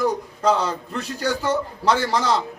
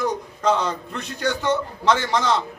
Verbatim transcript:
కృషి చేస్తూ మరి మన